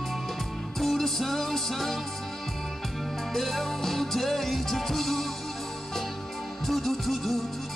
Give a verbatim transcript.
coração, são. Eu dei de tudo, tudo, tudo.